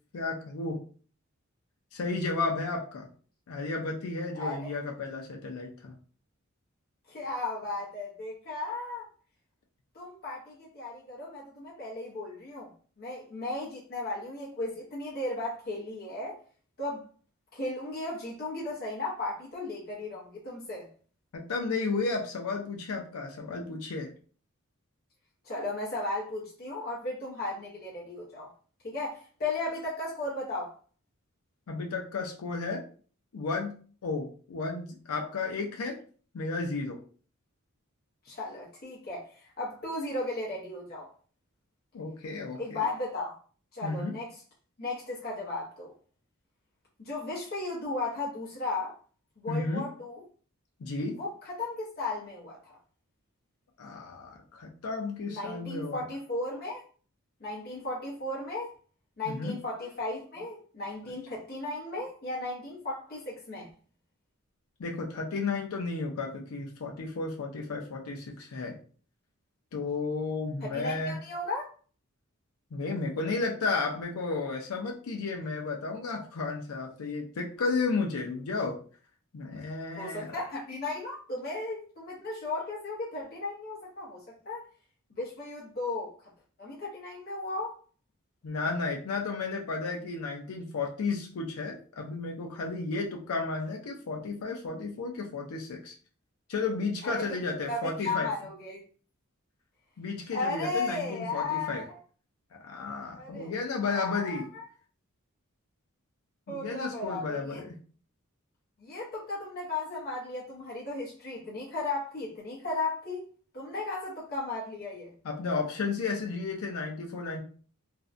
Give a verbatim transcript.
क्या करूं? सही जवाब है आपका, आर्यभट्ट है जो इंडिया का पहला सैटेलाइट था। क्या बात है, देखा। तुम पार्टी की तैयारी करो, मैं तो तुम्हें पहले ही बोल रही हूँ। मैं मैं ही जीतने वाली हूँ ये क्विज, इतनी देर बाद खेली है तो अब खेलूंगी और जीतूंगी तो सही ना, पार्टी तो लेकर ही रहूंगी तुमसे। खत्म नहीं हुए, आप सवाल पूछिए, आपका सवाल पूछिए। चलो मैं सवाल पूछती हूँ और फिर तुम हारने के लिए रेडी हो जाओ, ठीक है? पहले अभी तक का स्कोर बताओ। अभी तक का स्कोर है वन ओ वन, आपका एक है, मेरा जीरो। चलो ठीक है, अब टू जीरो के लिए रेडी हो जाओ। Okay okay. एक बात बताओ, चलो नेक्स्ट नेक्स्ट इसका जवाब दो। जो विश्व युद्ध हुआ था दूसरा, वर्ल्ड वॉर टू जी, वो खत्म किस साल में हुआ था? आ, खत्म किस साल में? नाइनटीन फोर्टी फोर में, नाइनटीन फोर्टी फोर में, नाइनटीन फोर्टी फाइव में, नाइनटीन थर्टी नाइन में या नाइनटीन फोर्टी सिक्स में? देखो थर्टी नाइन तो नहीं होगा क्योंकि forty four, forty five, forty six है, तो थर्टी नाइन क्यों नहीं होगा? नहीं, मेरे को नहीं लगता। आप मेरे को ऐसा मत कीजिए, मैं बताऊंगा आपको आंसर। आप तो ये ट्रिक कर रहे हो मुझे, रुक जाओ। मैं हो सकता है थर्टी नाइन हो, तुम्हें तुम इतना श्योर कैसे हो कि थर्टी नाइन नहीं हो सकता? हो सकता है विश्व युद्ध दो खत्म ही थर्टी नाइन में हुआ हो। ना ना, इतना तो मैंने पढ़ा है कि नाइनटीन फोर्टीज़ कुछ है। अब मेरे को खाली ये तुक्का मानना है कि फोर्टी फाइव, फोर्टी फोर के फोर्टी सिक्स। चलो बीच का चले जाते हैं, फोर्टी फाइव बीच के चले जाते हैं, नाइनटीन फोर्टी फाइव। हो गया ना बराबरी, हो गया ना स्कोर बराबर। ये तुक्का तुमने कहाँ से मार लिया? तुम्हारी तो हिस्ट्री इतनी खराब थी, इतनी खराब थी, तुमने कहाँ से तुक्का मार लिया? ये अपने ऑप्शन से ऐसे दिए थे नाइनटी फोर,